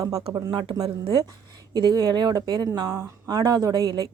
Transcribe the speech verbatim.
பார்க்க போகிறோம். நாட்டு மருந்து. இது இலையோட பேர் நான் ஆடாதோட இலை.